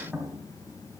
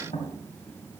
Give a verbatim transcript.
(no speech)